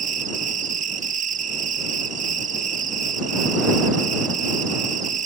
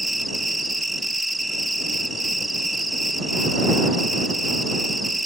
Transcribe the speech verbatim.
(no speech)